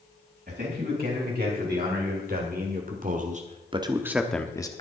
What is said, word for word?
I thank you again and again for the honor you have done me in your proposals, but to accept them is